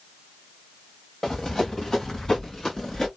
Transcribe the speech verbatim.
(no speech)